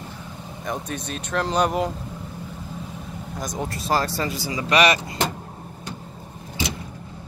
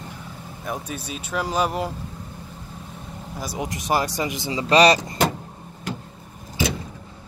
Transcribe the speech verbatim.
L T Z trim level. Has ultrasonic sensors in the back.